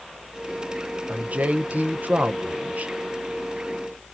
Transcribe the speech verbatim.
and J T Trowbridge.